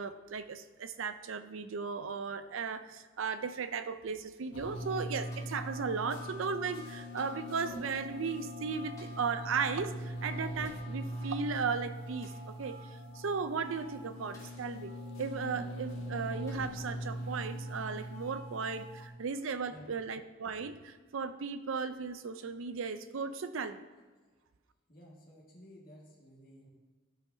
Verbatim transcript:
like a, s- a Snapchat video or a, a different type of places video. So yes, it happens a lot. So don't make uh, because when we see with our eyes, at that time we feel uh, like peace. Okay. So what do you think about this? Tell me. If uh, if uh, you have such a points, uh, like more point, reasonable uh, like point for people feel social media is good. So tell me. Yeah, so actually that's really